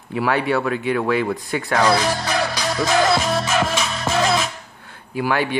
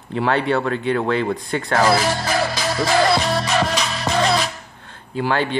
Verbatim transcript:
you might be able to get away with six hours. Oops. You might be